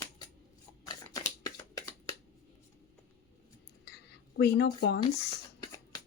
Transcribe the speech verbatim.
Queen of Wands,